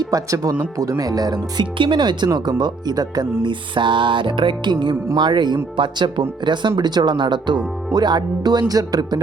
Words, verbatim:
ഈ പച്ചപ്പൊന്നും പുതുമയല്ലായിരുന്നു. സിക്കിമിനെ വെച്ച് നോക്കുമ്പോൾ ഇതൊക്കെ നിസ്സാരം. ട്രെക്കിങ്ങും മഴയും പച്ചപ്പും രസം പിടിച്ചുള്ള നടത്തവും ഒരു അഡ്വഞ്ചർ ട്രിപ്പിന്റെ